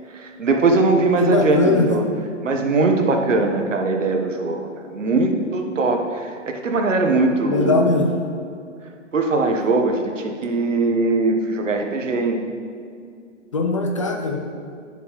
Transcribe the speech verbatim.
Depois eu não vi mais adiante, Bacana, então. assim. Mas muito bacana, cara, a ideia do jogo, cara. Muito top. É que tem uma galera Legal muito. mesmo. Por falar em jogo, a gente tinha que jogar R P G, hein? Vamos marcar, cara.